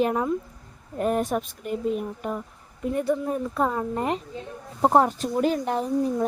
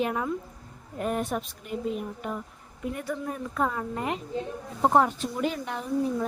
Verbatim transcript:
ചെയ്യണം, സബ്സ്ക്രൈബ് ചെയ്യണം കേട്ടോ. പിന്നെ ഇതൊന്ന് കാണണേ. ഇപ്പോൾ കുറച്ചും കൂടി ഉണ്ടാവും നിങ്ങൾ